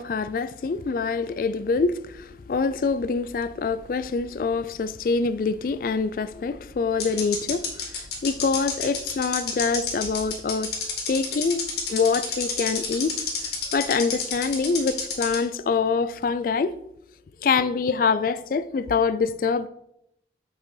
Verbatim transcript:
harvesting wild edibles also brings up uh, questions of sustainability and respect for the nature, because it's not just about uh, taking what we can eat, but understanding which plants or fungi can be harvested without disturb